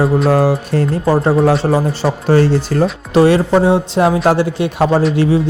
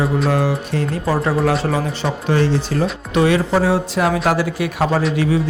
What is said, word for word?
গুলো খেয়ে নিই। পরোটাগুলো আসলে অনেক শক্ত হয়ে গেছিলো। তো এরপরে হচ্ছে আমি তাদেরকে খাবারের রিভিউ